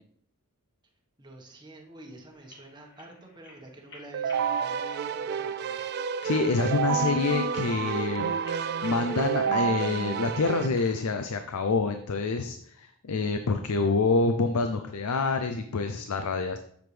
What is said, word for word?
Los cien, uy, esa me suena harto, pero mira que no me la he visto. ¿De, de qué trata? Sí, esa es una serie que mandan, eh, la Tierra se, se, se acabó, entonces, eh, porque hubo bombas nucleares y pues la radiación